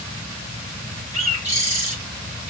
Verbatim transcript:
(no speech)